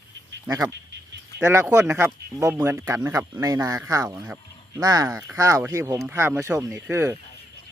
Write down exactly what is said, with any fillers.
นะครับแต่ละคนนะครับบ่เหมือนกันนะครับในนาข้าวนะครับหน้าข้าวที่ผมพามาชมนี่คือ